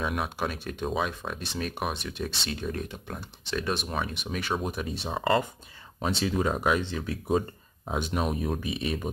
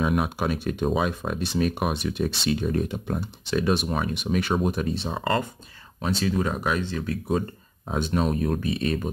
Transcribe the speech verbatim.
are not connected to Wi-Fi, this may cause you to exceed your data plan. So it does warn you. So make sure both of these are off. Once you do that, guys, you'll be good, as now you'll be able